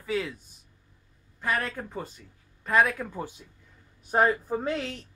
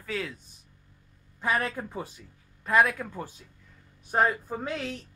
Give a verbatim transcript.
is. Paddock and pussy. Paddock and pussy. So for me,